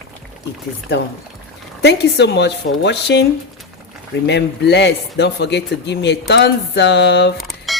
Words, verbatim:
it is done. Thank you so much for watching. Remain blessed. Don't forget to give me a thumbs up